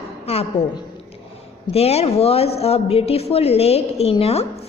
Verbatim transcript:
આપો. There was a beautiful lake in a